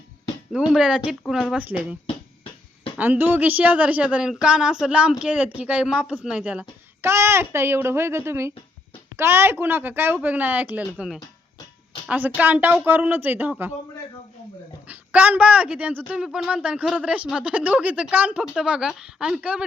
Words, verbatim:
उंबऱ्याला चिटकूनच बसले ते. आणि दोघी शेजारी शेजारी कान असं लांब केलेत की काही मापच नाही त्याला. काय ऐकताय एवढं होय ग तुम्ही? काय ऐकू नका, काय उपयोग नाही ऐकलेलं तुम्ही. असं कान टाव करूनच आहे हो का. कान बघा की त्यांचं. तुम्ही पण म्हणता खरंच रेशमा दोघीचं कान फक्त बघा आणि कमेंट